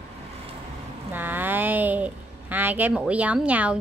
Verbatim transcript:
Đấy, hai cái mũi giống nhau